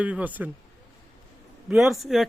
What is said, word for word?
পাচ্ছেন ভিউয়ার্স এক